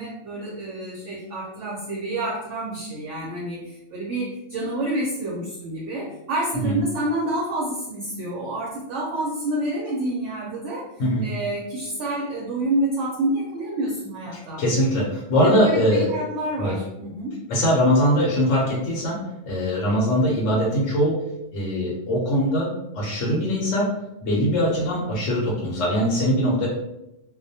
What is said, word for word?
Böyle, eee, şey arttıran, seviyeyi arttıran bir şey. Yani, hani, böyle bir canavarı besliyormuşsun gibi. Her Hı hı. seferinde senden daha fazlasını istiyor. O artık daha fazlasını veremediğin yerde de, Hı hı. eee, kişisel, eee, doyum ve tatmini yakalayamıyorsun hayatta. Kesinlikle. Bu Bir de arada, böyle eee bekentilər var. Hı hı. mesela Ramazan'da şunu fark ettiysen, eee, Ramazan'da ibadetin çoğu, eee, o konuda aşırı bireysel, belli bir açıdan aşırı toplumsal. Yani seni bir noktaya